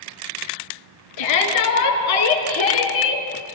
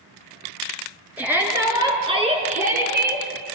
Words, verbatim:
ten dollars? Are you kidding me?